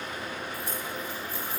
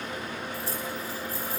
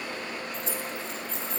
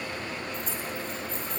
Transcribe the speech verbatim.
(no speech)